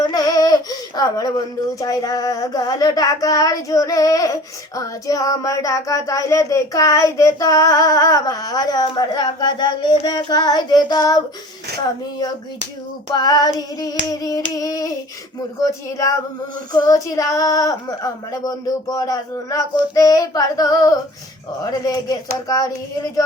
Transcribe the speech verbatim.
আমার বন্ধু চাইরা গেল টাকার জন্যে, আজ আমার টাকা চাইলে দেখাই দিতাম, আর আমার টাকা থাকলে দেখাই দিতাম। আমিও কিছু পারি রি রি রি মূর্খ ছিলাম মূর্খ ছিলাম। আমার বন্ধু পড়াশোনা করতে পারতো, ওর লেগে সরকারি